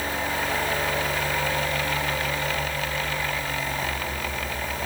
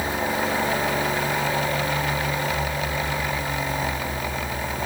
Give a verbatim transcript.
(no speech)